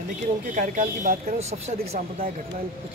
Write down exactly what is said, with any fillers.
लेकिन उनके कार्यकाल की बात करें तो सबसे अधिक सांप्रदायिक घटनाएं कुछ